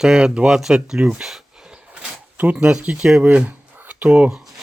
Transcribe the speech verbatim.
Т двадцять люкс. Тут, наскільки ви хто